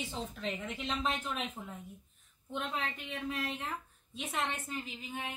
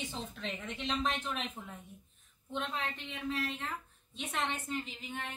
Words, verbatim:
Soft रहेगा। देखिए लंबाई चौड़ाई फुल आएगी, पूरा पार्टी वेयर में आएगा। ये सारा इसमें वीविंग आएगा।